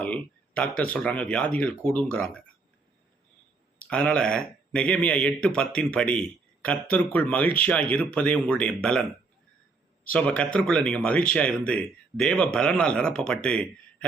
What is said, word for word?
Doctor சொல்கிறாங்க வியாதிகள் கூடுங்கிறாங்க. அதனால் நெகேமியா எட்டு பத்தின் படி கர்த்தருக்குள் மகிழ்ச்சியாக இருப்பதே உங்களுடைய பலன். ஸோ அப்போ கர்த்தருக்குள்ளே நீங்கள் மகிழ்ச்சியாக இருந்து தேவ பலனால் நிரப்பப்பட்டு